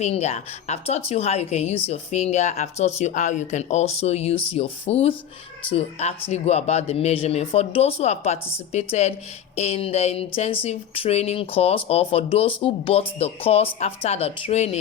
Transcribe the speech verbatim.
finger. I've taught you how you can use your finger. I've taught you how you can also use your foot to actually go about the measurement. For those who have participated in the intensive training course, or for those who bought the course after the training,